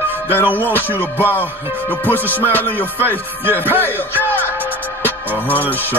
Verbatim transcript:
They don't want you to ball. Them push a smile in your face. Yeah. Hey. A hundred shots.